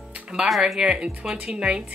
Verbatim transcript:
I bought her hair in twenty nineteen.